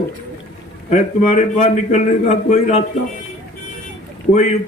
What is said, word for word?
है तुम्हारे पास निकलने का कोई रास्ता, कोई